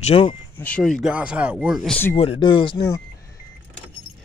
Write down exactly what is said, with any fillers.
jump and show you guys how it works. Let's see what it does now.